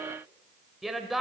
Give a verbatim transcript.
Get a